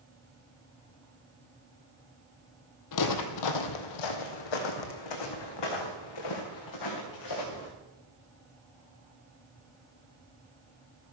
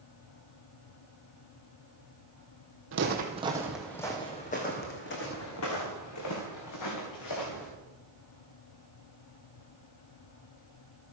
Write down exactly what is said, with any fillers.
(no speech)